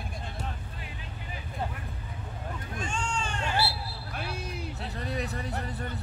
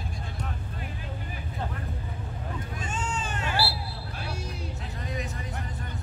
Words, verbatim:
Sorry, sorry, sorry, sorry.